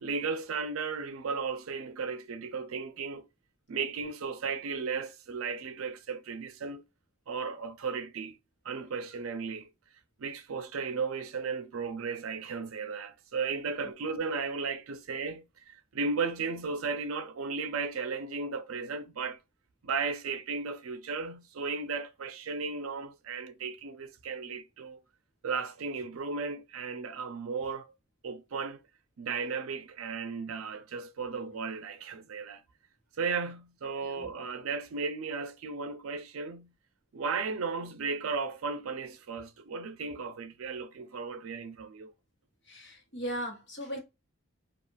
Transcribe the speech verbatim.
Legal standard Rimble also encourage critical thinking, making society less likely to accept tradition or authority unquestioningly, which foster innovation and progress. I can say that. So, in the conclusion, I would like to say Rimble changed society not only by challenging the present but by shaping the future, showing that questioning norms and taking risks can lead to lasting improvement and a more open, dynamic, and uh, just for the world. I can say that. So yeah, Yeah. so uh, that's made me ask you one question: why norms breaker often punished first? What do you think of it? We are looking forward to hearing from you. Yeah. So when